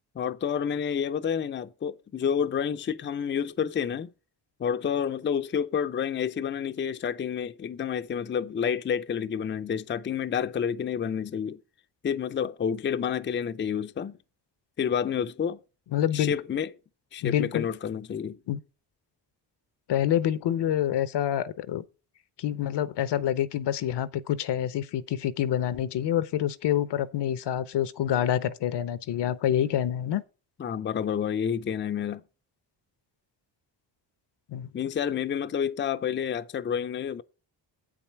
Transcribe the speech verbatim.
और तो और मैंने ये बताया नहीं ना आपको, जो ड्राइंग शीट हम यूज़ करते हैं ना, और तो और मतलब उसके ऊपर ड्राइंग ऐसी बनानी चाहिए स्टार्टिंग में, एकदम ऐसे मतलब लाइट लाइट कलर की बनानी चाहिए स्टार्टिंग में, डार्क कलर की नहीं बननी चाहिए। फिर मतलब आउटलेट बना के लेना चाहिए उसका, फिर बाद में उसको मतलब शेप बिल्कुल, में शेप में बिल्कुल कन्वर्ट करना चाहिए। पहले बिल्कुल ऐसा अ, कि मतलब ऐसा लगे कि बस यहाँ पे कुछ है, ऐसी फीकी फीकी बनानी चाहिए और फिर उसके ऊपर अपने हिसाब से उसको गाढ़ा करते रहना चाहिए, आपका यही कहना है ना? हाँ बराबर बराबर, यही कहना है मेरा। हम्म। मीन्स यार मैं भी मतलब इतना पहले अच्छा ड्राइंग नहीं